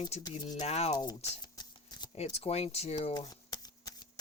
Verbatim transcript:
to be loud. It's going to